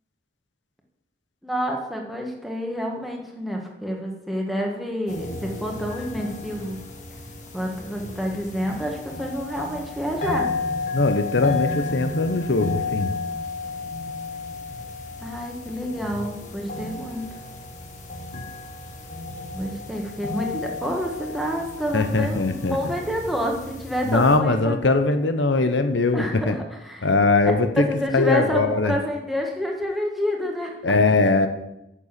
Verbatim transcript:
Nossa, gostei realmente, né? Porque você deve, se for tão imersivo quanto você está dizendo, as pessoas vão realmente viajar. Não, literalmente você entra no jogo, sim. Ai, que legal. Gostei muito. Gostei. Fiquei muito. Pô, você tá se tornando um bom vendedor. Se tiver Não, mas eu não quero vender não, ele é meu. Ah, eu vou ter Se que você sair tivesse algo para agora. vender, acho que já tinha vendido, né? É,